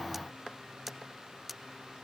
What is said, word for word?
(no speech)